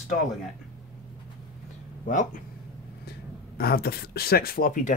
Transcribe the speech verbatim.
installing it? Well, I have the six floppy disks